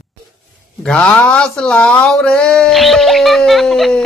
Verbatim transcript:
घास लाओ रे।